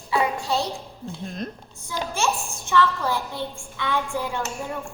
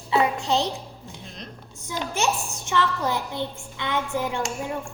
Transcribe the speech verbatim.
our cake. Mm-hmm. So this chocolate makes adds it a little